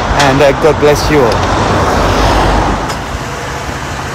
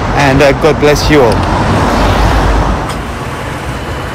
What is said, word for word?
and uh, God bless you all.